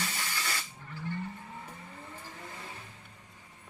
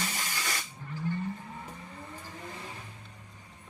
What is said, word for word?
(no speech)